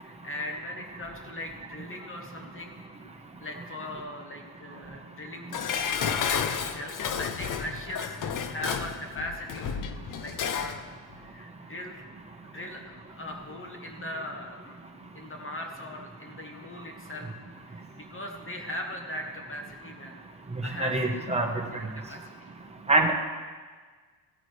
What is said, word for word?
And when it comes to like drilling or something, like for like uh, drilling for themselves, I think Russians have a capacity to like uh, drill drill a hole in the in the Mars or in the moon itself, because they have uh, that capacity. That has Missionaries uh, that different. capacity. And